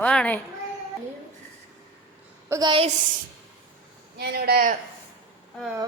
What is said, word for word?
അതാണ്. അപ്പോൾ ഗൈസ് ഞാനിവിടെ